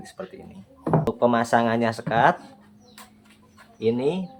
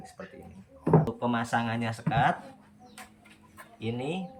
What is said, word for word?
seperti ini. Untuk pemasangannya sekat ini